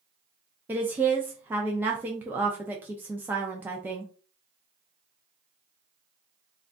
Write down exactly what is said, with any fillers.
It is his having nothing to offer that keeps him silent, I think.